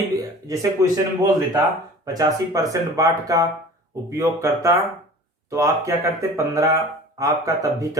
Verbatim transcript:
जैसे क्वेश्चन में बोल देता पचासी परसेंट वाट का उपयोग करता तो आप क्या करते, पंद्रह आपका तब भी